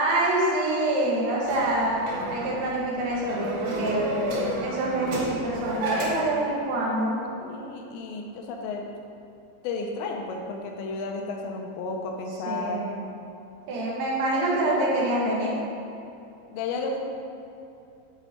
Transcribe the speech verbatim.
Ay, sí, o sea, hay que planificar eso bien, porque esos ejercicios son de vez en cuando. Y, y, o sea, te, te distraen, pues, porque te ayuda a descansar un poco, a pensar. Sí. Eh, me imagino que no te querías venir. De allá de